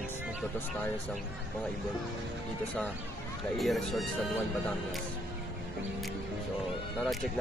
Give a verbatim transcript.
Nagtotos tayo sa mga ibon dito sa Laia Resort San Juan, Batangas. So, tara check na